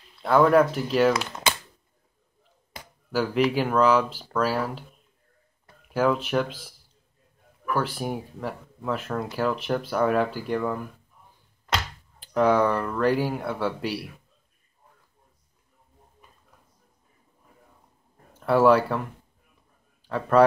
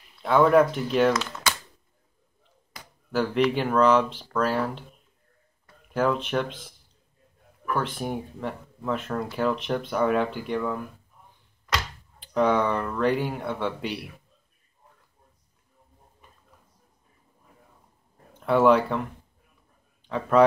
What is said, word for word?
I would have to give the Vegan Rob's brand kettle chips, porcini mushroom kettle chips, I would have to give them a rating of a B. I like them. I probably